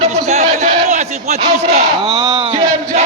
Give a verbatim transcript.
পঁচিশ টাকা পঁচিশ টাকা